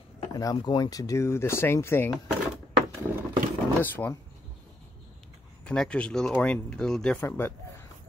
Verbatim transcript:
And I'm going to do the same thing on this one. Connector's a little oriented, a little different, but